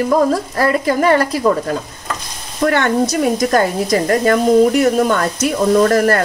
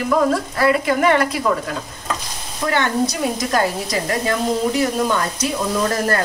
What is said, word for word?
ഒന്ന് ഇടയ്ക്കൊന്ന് ഇളക്കി കൊടുക്കണം. ഒരു അഞ്ച് മിനിറ്റ് കഴിഞ്ഞിട്ടുണ്ട്. ഞാൻ മൂടി ഒന്ന് മാറ്റി ഒന്നുകൂടെ ഒന്ന്